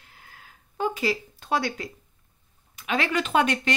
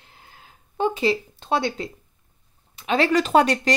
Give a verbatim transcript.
Ok, trois d'épée. Avec le trois d'épée,